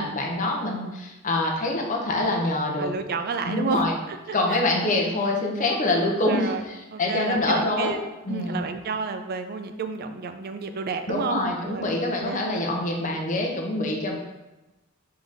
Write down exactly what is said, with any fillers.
bạn đó mình, à, thấy là có thể là nhờ Mình được. lựa chọn ở lại, đúng Đúng hông? rồi, còn mấy bạn kia thì thôi xin phép là lui cung Rồi, rồi, ô để cho kê, nó là cái đỡ bạn rối. kia ừm, Ừm. là bạn cho là về ngôi nhà chung dọn dọn dọn dẹp đồ đạc, đúng Đúng hông? rồi, chuẩn bị các bạn có thể là dọn dẹp bàn ghế, chuẩn bị cho